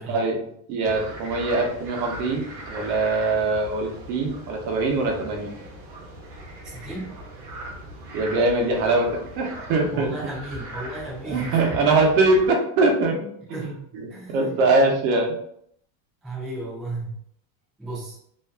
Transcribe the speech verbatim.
طيب يا تسعمية يا ألف وتسعمية وخمسين ولا ولا ستين ولا سبعين ولا تمانين؟ ستين. يا جامد يا حلاوتك. والله امين والله امين. انا حسيت. بس عايش يعني. حبيبي والله. بص